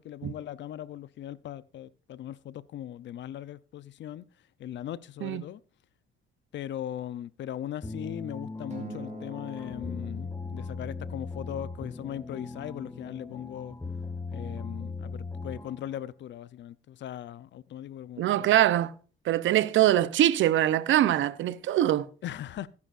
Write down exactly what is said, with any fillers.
que le pongo a la cámara por lo general para pa, pa tomar fotos como de más larga exposición, en la noche sobre sí. todo, pero, pero aún así me gusta mucho el tema de, de sacar estas como fotos que son más improvisadas y por lo general le pongo eh, control de apertura básicamente, o sea, automático. Pero como... No, claro, pero tenés todos los chiches para la cámara, tenés todo.